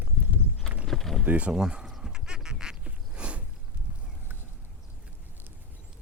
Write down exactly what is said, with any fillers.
A decent one.